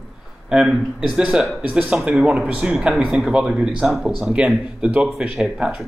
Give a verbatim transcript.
Um, is this a is this something we want to pursue? Can we think of other good examples? And again, the dogfish head, Patrick